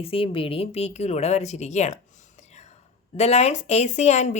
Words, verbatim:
സിയും ബി ഡിയും P ക്യൂയിലൂടെ വരച്ചിരിക്കുകയാണ്. The lines A C and B